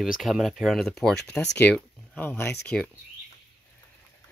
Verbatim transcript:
He was coming up here under the porch, but that's cute. Oh, that's cute.